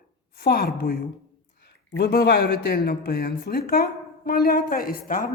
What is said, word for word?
фарбою. Вибиваю ретельно пензлика, малята, і ставлю